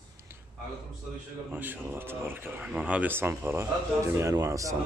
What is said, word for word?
ما شاء الله تبارك الرحمن. هذه الصنفرة، جميع أنواع الصنفرة.